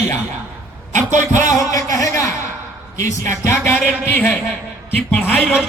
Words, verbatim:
अब कोई खड़ा होकर कहेगा कि इसका क्या गारंटी है कि पढ़ाई रोज